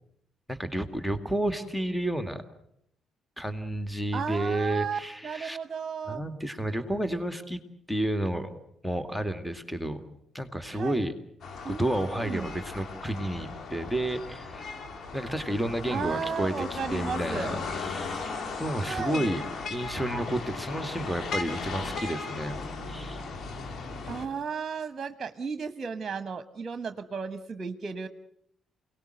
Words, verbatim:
なんか旅、旅行しているような感じで、あー、なるほど。なんていうんですかね、旅行が自分好きっていうのもあるんですけど、なんかすごはい。い、こうドアを入れば別の国に行って、で、なんか確かいろんな言語が聞こえあー、わてきてみかります。たいなのがすごい印象に残ってて、そのシーンがやっぱり一番好きですね。ああ、なんかいいですよね。あの、いろんなところにすぐ行ける。